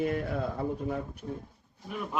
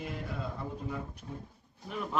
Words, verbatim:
আলোচনা কিছু